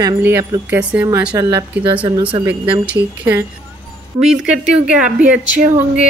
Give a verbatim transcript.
Family, आप लोग कैसे हैं? माशाल्लाह आपकी दुआ से हम लोग सब एकदम ठीक हैं। उम्मीद करती हूँ कि आप भी अच्छे होंगे